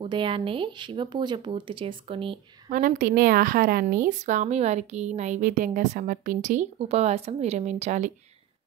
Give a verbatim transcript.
ఉదయాన్నే శివ పూజ పూర్తి చేసుకొని మనం తినే ఆహారాన్ని స్వామివారికి నైవేద్యంగా సమర్పించి ఉపవాసం విరమించాలి.